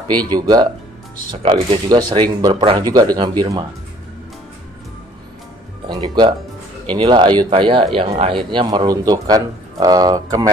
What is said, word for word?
tapi juga sekaligus juga sering berperang juga dengan Birma. Dan juga inilah Ayutthaya yang akhirnya meruntuhkan uh, Khmer.